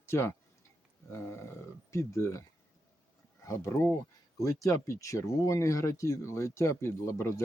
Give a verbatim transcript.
лиття під габро, лиття під червоний гратіт, лиття під лабрадор.